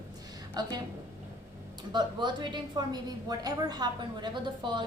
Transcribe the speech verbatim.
Okay, but worth waiting for. Maybe whatever happened, whatever the fall,